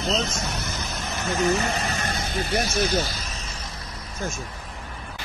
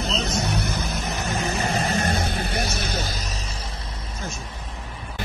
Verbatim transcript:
好，那就应该这个，这是。